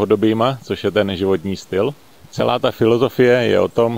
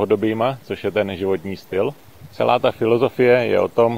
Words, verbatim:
dlouhodobýma, což je ten životní styl. Celá ta filozofie je o tom,